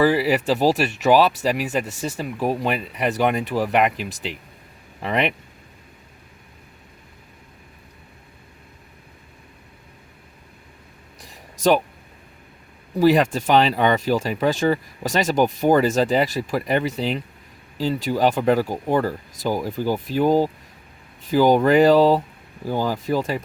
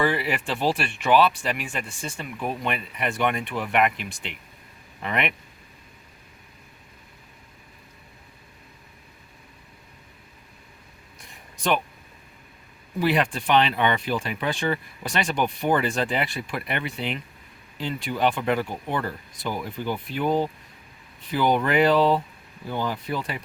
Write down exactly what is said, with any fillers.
Or if the voltage drops, that means that the system go, went, has gone into a vacuum state. All right. So we have to find our fuel tank pressure. What's nice about Ford is that they actually put everything into alphabetical order. So if we go fuel, fuel rail, we want fuel tank